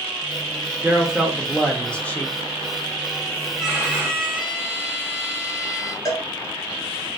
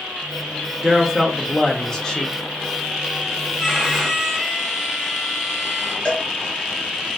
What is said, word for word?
Darrow felt the blood in his cheek.